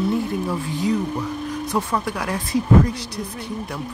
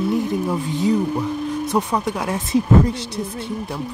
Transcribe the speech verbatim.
needing of you. So, Father God, as he preached his kingdom,